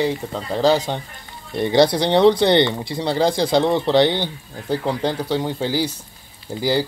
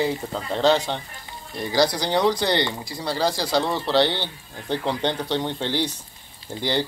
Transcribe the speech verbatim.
aceite, tanta grasa. Eh, gracias, señor Dulce, muchísimas gracias, saludos por ahí. Estoy contento, estoy muy feliz el día de hoy